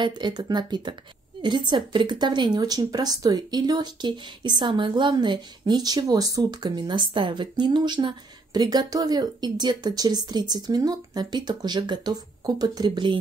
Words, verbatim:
этот напиток. Рецепт приготовления очень простой и легкий, и самое главное, ничего сутками настаивать не нужно. Приготовил, и где-то через тридцать минут напиток уже готов к употреблению.